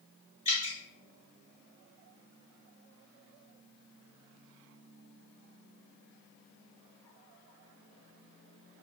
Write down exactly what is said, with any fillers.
(no speech)